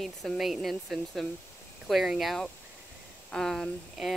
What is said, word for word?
Needs some maintenance and some clearing out. Um, and